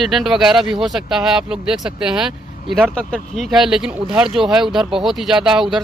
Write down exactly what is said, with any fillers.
Accident वगैरह भी हो सकता है। आप लोग देख सकते हैं इधर तक तो ठीक है, लेकिन उधर जो है उधर बहुत ही ज़्यादा है। उधर